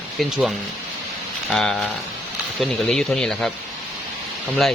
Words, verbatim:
เป็นช่วงอ่าตัวนี้ก็เหลืออยู่เท่านี้แหละครับกำไร